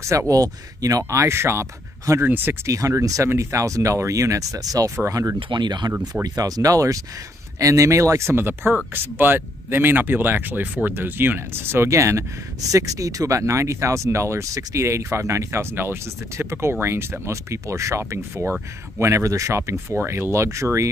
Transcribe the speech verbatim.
that will, you know, I shop one hundred sixty thousand, one hundred seventy thousand dollar units that sell for one hundred twenty thousand to one hundred forty thousand dollars, and they may like some of the perks, but they may not be able to actually afford those units. So again, sixty thousand to about ninety thousand dollars, sixty thousand to eighty-five thousand, ninety thousand dollars is the typical range that most people are shopping for whenever they're shopping for a luxury